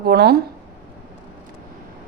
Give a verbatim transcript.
போகணும்.